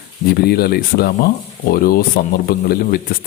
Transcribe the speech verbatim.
ജിബ്രീൽ അലൈഹി ഇസ്ലാം ഓരോ സന്ദർഭങ്ങളിലും വ്യത്യസ്ത